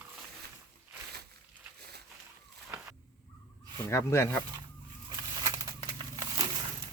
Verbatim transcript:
ขอบคุณครับเพื่อนครับ